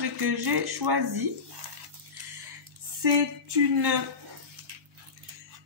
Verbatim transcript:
que j'ai choisi, c'est une